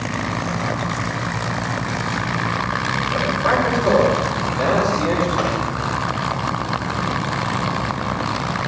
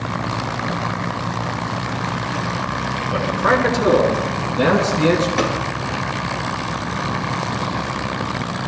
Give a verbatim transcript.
Track control. Now it's the edge.